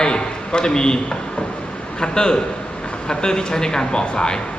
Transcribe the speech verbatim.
ก็จะมีคัตเตอร์นะครับคัตเตอร์ที่ใช้ในการปอกสาย